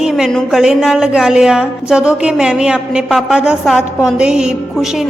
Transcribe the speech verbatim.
ਹੀ ਮੈਨੂੰ ਗਲੇ ਨਾਲ ਲਗਾ ਲਿਆ, ਜਦੋਂ ਕਿ ਮੈਂ ਵੀ ਆਪਣੇ ਪਾਪਾ ਦਾ ਸਾਥ ਪਾਉਂਦੇ ਹੀ ਖੁਸ਼ੀ